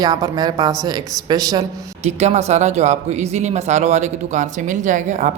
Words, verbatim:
यहाँ पर मेरे पास है एक स्पेशल टिक्का मसाला जो आपको इजीली मसालों वाले की दुकान से मिल जाएगा। आप